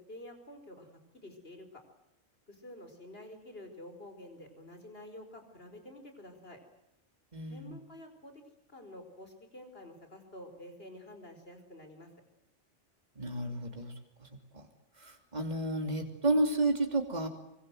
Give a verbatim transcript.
予言や根拠がはっきりしているか、複数の信頼できる情報源で同じ内容か比べてみてください。専門家や公的機関の公式見解も探すと冷静に判断しやすくなります。なるほど、そっかそっか。あの、ネットの数字とか